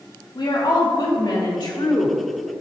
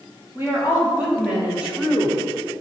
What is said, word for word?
We are all good men and true.